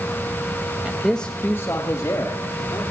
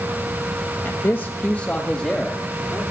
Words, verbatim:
This piece of his hair.